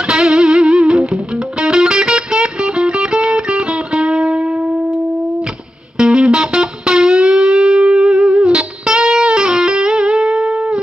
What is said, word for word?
(no speech)